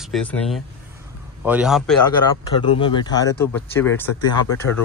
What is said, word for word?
Space नहीं है। और यहाँ पे अगर आप थर्ड रो में बैठा रहे तो बच्चे बैठ सकते हैं यहाँ पे थर्ड रो